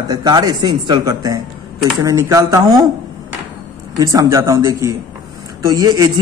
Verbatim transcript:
Card ऐसे install करते हैं। तो इसे मैं निकालता हूं, फिर समझाता हूं। देखिए, तो ये एजी